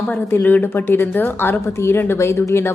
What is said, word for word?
சம்பவத்தில் ஈடுபட்டிருந்த அறுபத்தி இரண்டு வயதுடைய